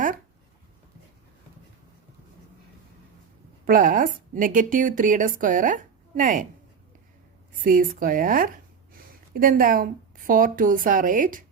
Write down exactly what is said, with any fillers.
Plus negative ത്രീയുടെ square nine C square. ഇതെന്താവും? Four two's R eight,